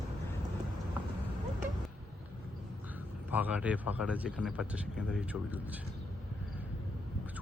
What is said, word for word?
ফাঁকাটে ফাঁকাটে যেখানে পাচ্ছে সেখানে দাঁড়িয়ে ছবি তুলছে।